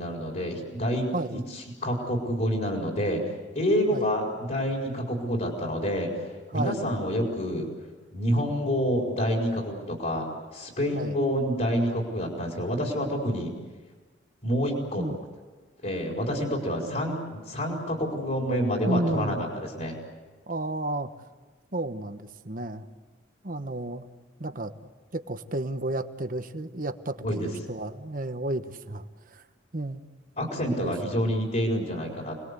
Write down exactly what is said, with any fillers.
なるので、第はい。一カ国語になるので、英語はい。が第二カ国語だったので、はい。皆さんもよく日本語を第二カ国とか、スペインはい。語第二カ国語だったんですけど、私は特にもう一個、うん。えー私にとっては三、三カ国語目までうは取らなかったん。ですね。ああ、そうなんですね。あの、なんか結構スペイン語やってる人、やったとかいう多いです。人は、えー多いですが。えーアクセントが非常に似ているんじゃないかなっ